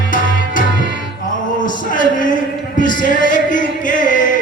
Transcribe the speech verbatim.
अवसर विषय के